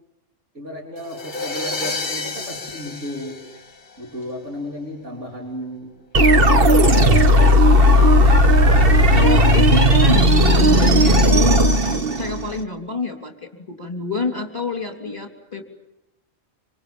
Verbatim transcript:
ibaratnya vocabulary kita pasti butuh butuh apa namanya nih tambahan cara paling gampang ya pakai buku panduan atau lihat-lihat